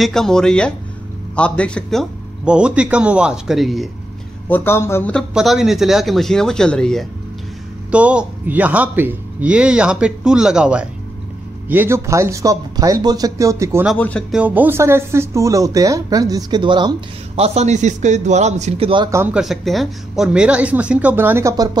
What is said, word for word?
कम हो रही है, आप देख सकते हो बहुत ही कम आवाज़ करेगी ये, और काम मतलब पता भी नहीं चलेगा कि मशीन है वो चल रही है। तो यहाँ पे ये यहाँ पे टूल लगा हुआ है, ये जो फाइल, जिसको आप फाइल बोल सकते हो, तिकोना बोल सकते हो, बहुत सारे ऐसे टूल होते हैं फ्रेंड्स जिसके द्वारा हम आसानी से इसके द्वारा मशीन के द्वारा काम कर सकते हैं। और मेरा इस मशीन को बनाने का पर्पज